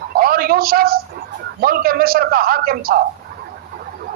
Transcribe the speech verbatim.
और यूसुफ मुल्क मिस्र का हाकिम था।